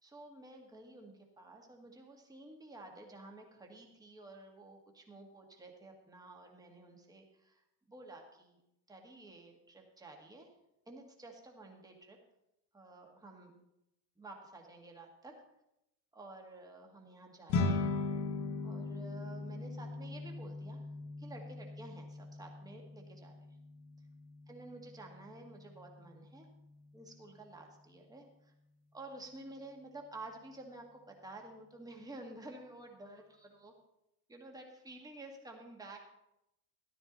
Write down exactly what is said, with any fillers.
सो मैं गई उनके पास और मुझे वो सीन भी याद है जहाँ मैं खड़ी थी और वो कुछ मुंह पोंछ रहे थे अपना, और मैंने उनसे बोला कि डैडी ये ट्रिप जा रही है and it's just a one day trip, हम वापस आ जाएंगे रात तक, और अ, हम यहाँ जा रहे हैं। और अ, मैंने साथ में ये भी बोल दिया कि लड़के लड़कियां हैं सब साथ में लेके जा रहे हैं, एंड देन मुझे जाना है, मुझे बहुत मन है, स्कूल का लास्ट ईयर है। और उसमें मेरे मतलब आज भी जब मैं आपको बता रही हूँ तो मेरे अंदर में वो डर और वो you know that feeling is coming back.